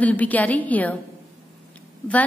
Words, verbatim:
will be carried here. one